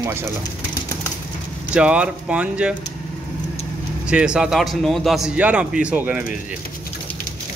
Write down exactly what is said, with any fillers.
माशाल्लाह। चार पाँच छे सत्त अठ नौ दस ग्यारह पीस हो गए ने वीर जी।